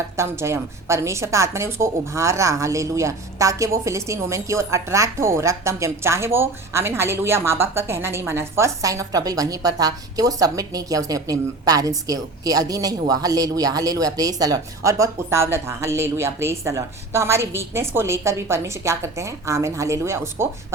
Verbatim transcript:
रक्तम जयम, परमेश्वर का आत्मा ने उसको उभार रहा, हालेलुया, ताकि वो फिलिस्तीन वुमेन की ओर अट्रैक्ट हो, रक्तम जयम, चाहे वो आमीन हालेलुया माँ बाप का कहना नहीं माना। फर्स्ट साइन ऑफ ट्रबल वहीं पर था कि वो सबमिट नहीं किया, उसने अपने पेरेंट्स के के अधीन नहीं हुआ, hallelujah hallelujah, praise the Lord, और बहुत उतावला था, हालेलुया, प्रेज द लॉर्ड। तो हमारी वीकनेस को लेकर भी परमेश्वर क्या करते हैं, आमीन हालेलुया, उसको